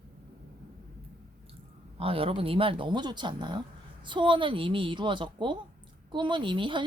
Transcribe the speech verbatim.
아, 여러분 이 말 너무 좋지 않나요? 소원은 이미 이루어졌고 꿈은 이미 현